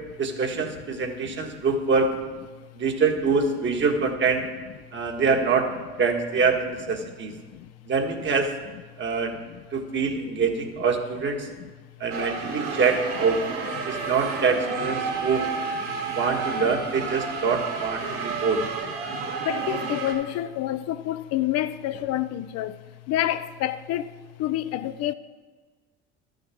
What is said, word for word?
discussions, presentations, group work, digital tools, visual content. Uh, they are not trends; they are necessities. Learning has uh, to feel engaging. Our students are mentally checked out. It's not that students who want to learn; they just don't want to be bored. But this evolution also puts immense pressure on teachers. They are expected to be educated